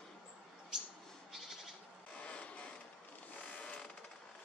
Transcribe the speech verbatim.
(no speech)